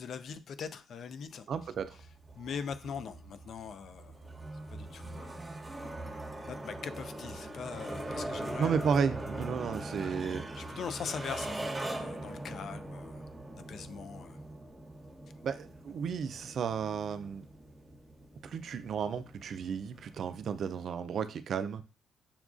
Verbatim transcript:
de la ville, peut-être, à la limite. Ah, peut-être. Mais maintenant, non. Maintenant, euh, c'est pas du tout. Not my cup of tea, c'est pas euh, parce que j'aimerais. Non, mais pareil. Non, non, c'est. Je suis plutôt dans le sens inverse, dans le calme, l'apaisement. Euh... Bah, oui, ça. Plus tu. Normalement, plus tu vieillis, plus tu as envie d'être dans un endroit qui est calme.